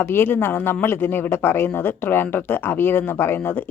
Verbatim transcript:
അവിയൽ എന്നാണ് നമ്മൾ ഇതിനെ ഇവിടെ പറയുന്നത്. ട്രിവാൻഡ്രത്ത് അവിയൽ എന്ന് പറയുന്നത്.